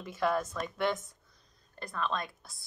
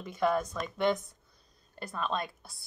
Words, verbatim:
because like this is not like a